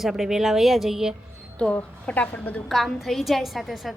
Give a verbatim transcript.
આપણે વહેલા વયા જઈએ તો ફટાફટ બધું કામ થઈ જાય, સાથે સાથે